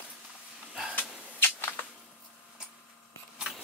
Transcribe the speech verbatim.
(no speech)